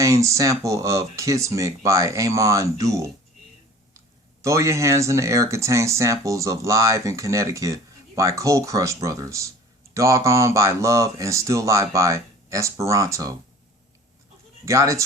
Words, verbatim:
Sample of Kismic by Amon Duel. Throw Your Hands in the Air contains samples of Live in Connecticut by Cold Crush Brothers, Doggone by Love, and Still Live by Esperanto. Got It